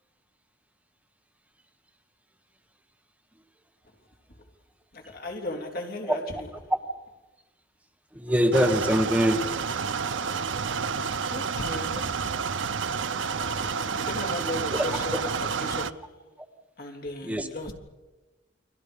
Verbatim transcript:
Like, are you done? I can hear you actually. Yeah, that's what I'm doing. Okay. I think my network was just having a bit of, and then Yes. it lost.